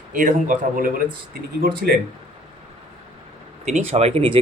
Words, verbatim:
এইরকম কথা বলে বলে তিনি কী করছিলেন, তিনি সবাইকে নিজে